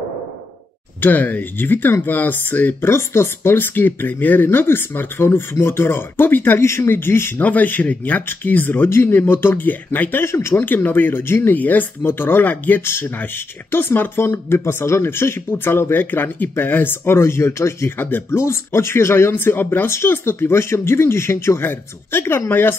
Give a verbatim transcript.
Cześć, witam Was prosto z polskiej premiery nowych smartfonów Motorola. Powitaliśmy dziś nowe średniaczki z rodziny Moto G. Najtańszym członkiem nowej rodziny jest Motorola G trzynaście. To smartfon wyposażony w sześć i pół calowy ekran I P S o rozdzielczości H D plus, odświeżający obraz z częstotliwością dziewięćdziesiąt herców. Ekran ma jasność